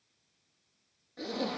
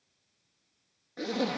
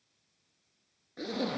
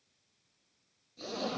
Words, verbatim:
(no speech)